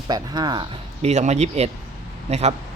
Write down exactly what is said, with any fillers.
แปดห้าปีสองพันยี่สิบเอ็ดนะครับ